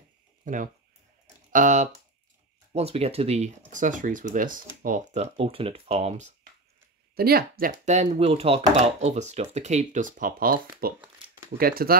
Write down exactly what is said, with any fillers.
you know. Uh, once we get to the accessories with this, or the alternate farms, then yeah, yeah, then we'll talk about other stuff. The cape does pop off, but we'll get to that.